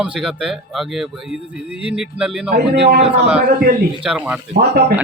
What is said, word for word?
ಸಿಗತ್ತೆ. ಹಾಗೆ ಈ ನಿಟ್ಟಿನಲ್ಲಿ ನಾವು ಮುಂದಿನ ಸಲ ವಿಚಾರ ಮಾಡ್ತೀವಿ.